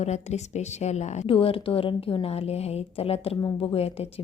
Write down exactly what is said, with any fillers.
Navratri special doer तोरण घेऊन आले आहे. चला तर मग बघूया त्याची